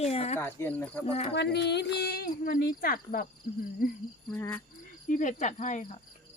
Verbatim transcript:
อากาศเย็นนะครับวันนี้ที่วันนี้จัดแบบพี่เพชรจัดให้ค่ะ